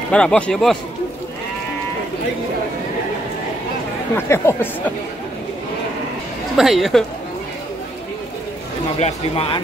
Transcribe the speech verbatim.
Mana bos ya bos? Bos. Sebaya. lima belas limaan.